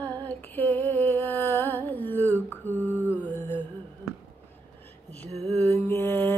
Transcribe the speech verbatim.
Ke